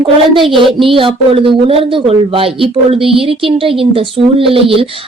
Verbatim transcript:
குழந்தையே, நீ அப்பொழுது உணர்ந்து கொள்வாய். இப்பொழுது இருக்கின்ற இந்த சூழ்நிலையில்